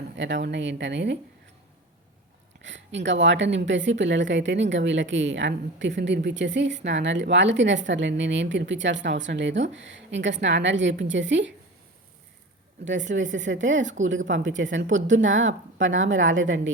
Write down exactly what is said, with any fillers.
ఎలా ఉన్నాయి ఏంటనేది. ఇంకా వాటర్ నింపేసి పిల్లలకైతే ఇంకా వీళ్ళకి టిఫిన్ తినిపించేసి స్నానాలు వాళ్ళు తినేస్తారులేండి, నేనేం తినిపించాల్సిన అవసరం లేదు. ఇంకా స్నానాలు చేయించేసి డ్రెస్సులు వేసేసి అయితే స్కూల్కి పంపించేసాను. పొద్దున్న పనామె రాలేదండి,